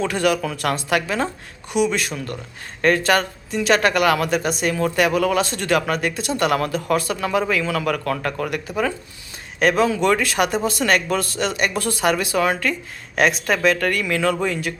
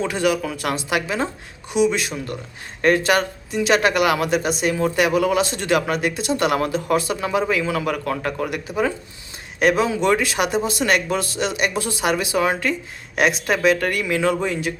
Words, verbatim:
উঠে যাওয়ার কোনো চান্স থাকবে না, খুবই সুন্দর। এর চার তিন চারটা কালার আমাদের কাছে এই মুহূর্তে অ্যাভেলেবল আছে। যদি আপনারা দেখতে চান তাহলে আমাদের হোয়াটসঅ্যাপ নাম্বার বা ইমো নাম্বারে কন্ট্যাক্ট করে দেখতে পারেন। এবং গড়িটির সাথে পাচ্ছেন এক বছর এক বছর service warranty, extra battery, manual বই, ইঞ্জেক্ট